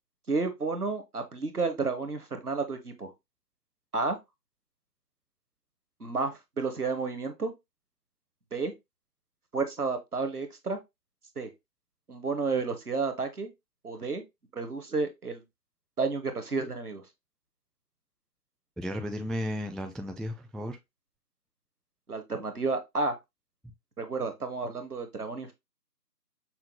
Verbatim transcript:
¿Qué bono aplica el dragón infernal a tu equipo? A. Más velocidad de movimiento. B. Fuerza adaptable extra. C. Un bono de velocidad de ataque. O D. Reduce el daño que recibes de enemigos. ¿Podría repetirme las alternativas, por favor? La alternativa A. Recuerda, estamos hablando del dragón infernal.